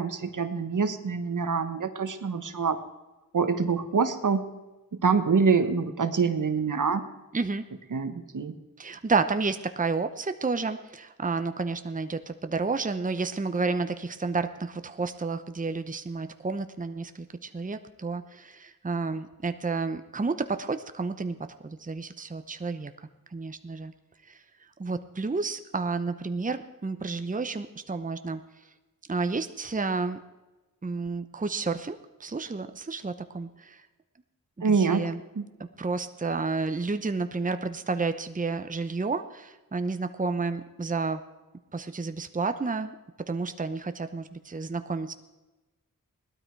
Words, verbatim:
всякие одноместные номера. Я точно вот жила... О, это был хостел, и там были ну, вот отдельные номера Мгм. для людей. Да, там есть такая опция тоже. А, Ну, конечно, она идет подороже, но если мы говорим о таких стандартных вот хостелах, где люди снимают комнаты на несколько человек, то а, это кому-то подходит, кому-то не подходит. Зависит все от человека, конечно же. Вот плюс, а, например, м, про жилье еще что можно? А, Есть а, м, каучсерфинг. Слышала, слышала о таком? Нет. Где просто люди, например, предоставляют тебе жилье а, незнакомые за, по сути, за бесплатно, потому что они хотят, может быть, знакомиться